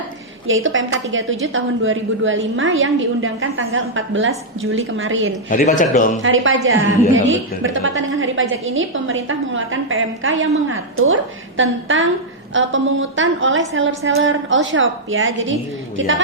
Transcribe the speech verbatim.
yaitu P M K tiga puluh tujuh tahun dua ribu dua puluh lima yang diundangkan tanggal empat belas Juli kemarin. Hari pajak dong? Hari pajak. Ya, jadi betul, bertepatan dengan hari pajak ini, pemerintah mengeluarkan P M K yang mengatur tentang uh, pemungutan oleh seller-seller all shop ya. Jadi hmm, kita ya.